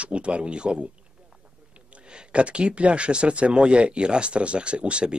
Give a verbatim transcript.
útvaru njihovu. Kad kipljaše srce moje i rastrzah se u sebi,